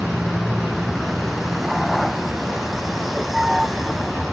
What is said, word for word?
(no speech)